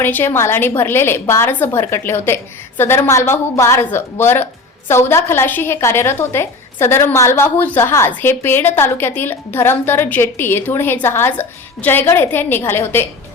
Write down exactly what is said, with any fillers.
मालाने भरलेले बार्ज भरकटले होते। सदर मालवाहू बार्ज वर चौदा खलाशी हे कार्यरत होते। सदर मालवाहू जहाज हे पेड तालुक्यातील धरमतर जेट्टी येथून हे जहाज जयगड येथे निघाले होते।